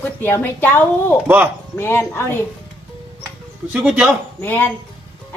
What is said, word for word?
ก๋วยเตี๋ยวให้เจ้าบ่แมนเอานี่ซื้อก๋วยเตี๋ยวแมน